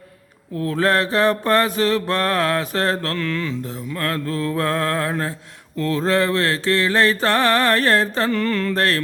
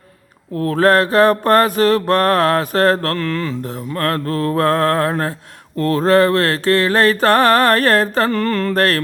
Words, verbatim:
உலக பசுபாசதொந்த மதுவான உறவு கிளை தாயர் தந்தை